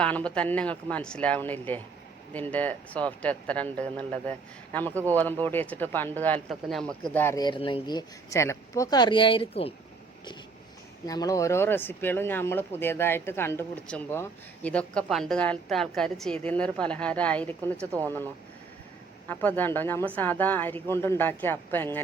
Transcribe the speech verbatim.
കാണുമ്പോൾ തന്നെ നിങ്ങൾക്ക് മനസ്സിലാവണില്ലേ ഇതിൻ്റെ സോഫ്റ്റ് എത്ര ഉണ്ട് എന്നുള്ളത്. നമുക്ക് ഗോതമ്പ് പൊടി വെച്ചിട്ട് പണ്ട് കാലത്തൊക്കെ നമുക്ക് ഇത് അറിയായിരുന്നെങ്കിൽ ചിലപ്പോൾ ഒക്കെ അറിയായിരിക്കും. നമ്മൾ ഓരോ റെസിപ്പികളും നമ്മൾ പുതിയതായിട്ട് കണ്ടുപിടിച്ചുമ്പോൾ ഇതൊക്കെ പണ്ട് കാലത്തെ ആൾക്കാർ ചെയ്തിരുന്നൊരു പലഹാരം ആയിരിക്കും എന്ന് വെച്ച് തോന്നണു. അപ്പോൾ ഇതുണ്ടോ നമ്മൾ സാധാ അരി കൊണ്ട് ഉണ്ടാക്കിയ അപ്പം എങ്ങനെ